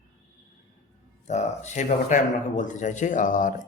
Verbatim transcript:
তা সেই ব্যাপারটাই আপনাকে বলতে চাইছি। আর